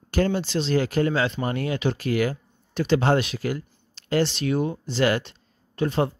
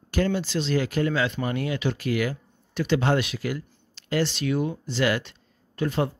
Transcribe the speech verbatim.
كلمة سيز هي كلمة عثمانية تركية، تكتب بهذا الشكل اس يو زد، تلفظ